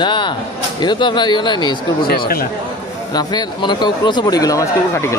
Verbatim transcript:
না এটা তো আমরা ইয়ে নাই স্কুল বুট রাফেল মনে হয় ক্রসে পড়ে গেল আমার স্কুল ফাটি গেল